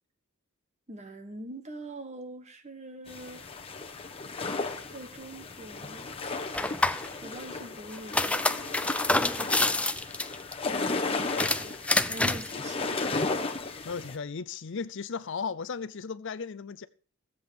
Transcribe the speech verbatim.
难道是在中国？我忘记国语了。没有提示，已经提提示的好好，我上个提示都不该跟你那么讲。